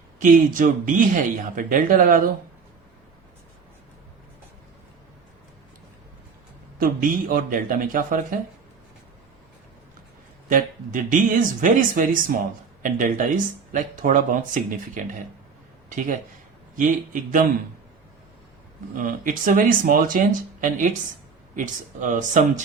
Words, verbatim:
कि जो डी है यहां पे डेल्टा लगा दो, तो डी और डेल्टा में क्या फर्क है? That the D is very very small and delta is like थोड़ा बहुत सिग्निफिकेंट है। ठीक है, ये एकदम it's a very small change and it's it's some